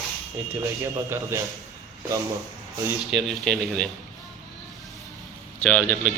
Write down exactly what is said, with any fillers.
ਇੱਥੇ ਬਹਿ ਕੇ ਆਪਾਂ ਕਰਦੇ ਹਾਂ ਕੰਮ, ਰਜਿਸਟਰ ਰਜਿਸਟਰ ਲਿਖਦੇ ਹਾਂ, ਚਾਰਜਰ ਲੱਗੇ